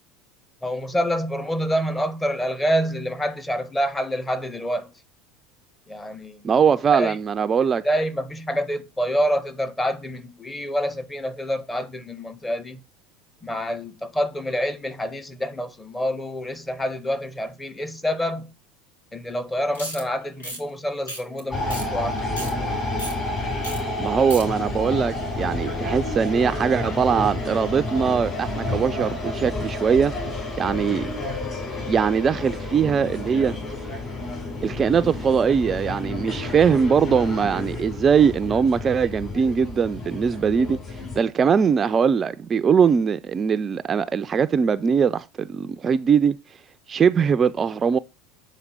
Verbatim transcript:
هو مثلث برمودا ده من اكتر الالغاز اللي محدش عارف لها حل لحد دلوقتي. يعني ما هو فعلا، ازاي ما انا بقول لك. ازاي مفيش حاجه تقدر طياره تقدر تعدي من فوقيه، ولا سفينه تقدر تعدي من المنطقه دي، مع التقدم العلمي الحديث اللي احنا وصلنا له. لسه لحد دلوقتي مش عارفين ايه السبب ان لو طياره مثلا عدت من فوق مثلث برمودا ممكن تقع فيه. ما هو ما انا بقول لك، يعني تحس ان هي حاجه طالعه عن ارادتنا احنا كبشر بشكل شويه، يعني يعني داخل فيها اللي هي الكائنات الفضائيه. يعني مش فاهم برضه هم يعني ازاي ان هم كده جامدين جدا بالنسبه دي دي بل كمان هقول لك بيقولوا ان ان ال- الحاجات المبنيه تحت المحيط دي دي شبه بالاهرامات.